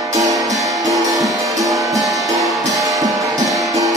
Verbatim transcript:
(no speech)